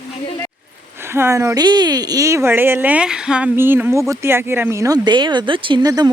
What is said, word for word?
ನೋಡಿ ಈ ಹೊಳೆಯಲ್ಲೇ ಆ ಮೀನು ಮೂಗುತಿ ಹಾಕಿರೋ ಮೀನು ದೇವರದು ಚಿನ್ನದ